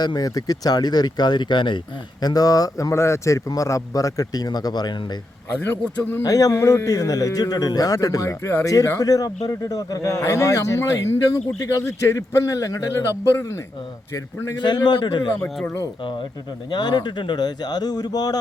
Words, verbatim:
മേത്തേക്ക് ചളി തെറിക്കാതിരിക്കാനേ എന്തോ നമ്മളെ ചെരുപ്പുമ്പോ റബ്ബറൊക്കെ ഇട്ടീന്നൊക്കെ പറയുന്നുണ്ട്. അതിനെ കുറിച്ചൊന്നും നമ്മളെ ഇന്ത്യ ഒന്നും കുട്ടിക്കാലത്ത് ചെരുപ്പന്നല്ല ഇങ്ങോട്ടല്ലേ റബ്ബർ ഇടുന്നേ. ചെരുപ്പുണ്ടെങ്കിൽ ഇടാൻ പറ്റുള്ളൂ. ഞാൻ ഇട്ടിട്ടുണ്ട്, അത് ഒരുപാട്